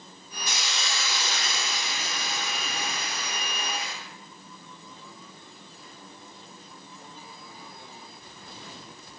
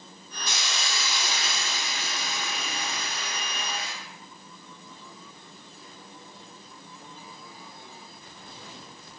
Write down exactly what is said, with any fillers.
(no speech)